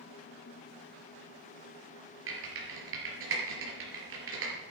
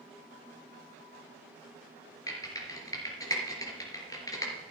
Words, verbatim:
(no speech)